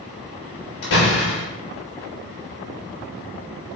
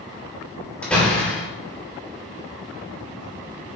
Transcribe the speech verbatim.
(no speech)